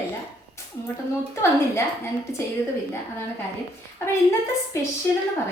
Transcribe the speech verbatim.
അല്ല അങ്ങോട്ടൊന്നും ഒത്തു വന്നില്ല, ഞാനിട്ട് ചെയ്തതുമില്ല, അതാണ് കാര്യം. അപ്പോൾ ഇന്നത്തെ സ്പെഷ്യൽ എന്ന് പറയുന്നത്